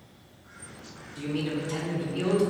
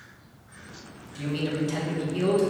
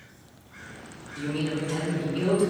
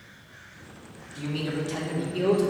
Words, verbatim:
Do you mean to pretend to be ill to